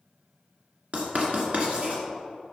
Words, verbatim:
(no speech)